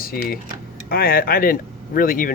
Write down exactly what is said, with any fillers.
See, I I didn't really even